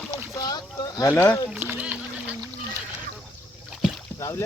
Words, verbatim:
झालं